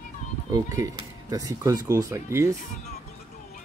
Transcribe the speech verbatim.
Okay, the sequence goes like this.